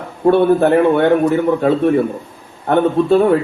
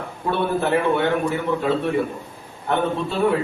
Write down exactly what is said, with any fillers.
கூட கொஞ்சம் தலையோட உயரம் கூடியிருந்த ஒரு கழுத்தூரி வந்துடும். அல்லது புத்தகம்